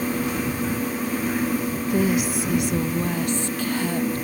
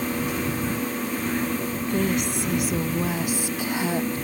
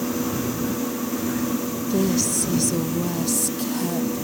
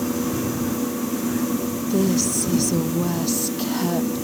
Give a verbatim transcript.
This is a West Cap